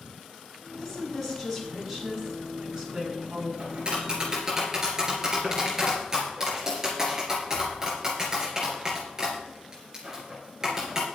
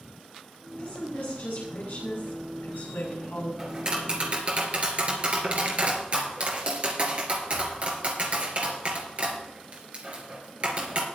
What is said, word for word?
Isn't this just richness? Exclaimed Holger.